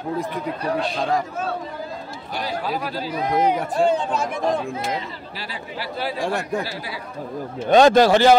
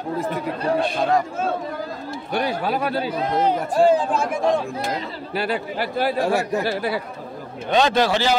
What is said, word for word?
পরিস্থিতি খুবই খারাপ হয়ে গেছে।